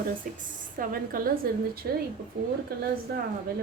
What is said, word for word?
ஒரு six seven colours இருந்துச்சு. இப்போ ஃபோர் கலர்ஸ் தான் அவைலபிள்